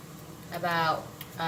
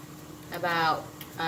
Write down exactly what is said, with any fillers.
about